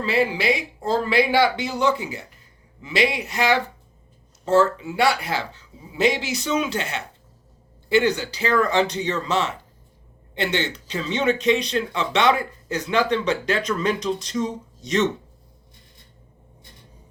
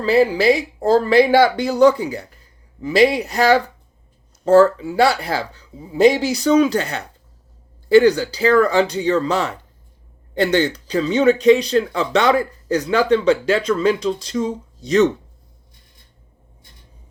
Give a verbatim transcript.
man may or may not be looking at, may have or not have, may be soon to have. It is a terror unto your mind. And the communication about it is nothing but detrimental to you.